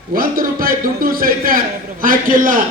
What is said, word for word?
ಒಂದು ರೂಪಾಯಿ ದುಡ್ಡು ಸಹಿತ ಹಾಕಿಲ್ಲ.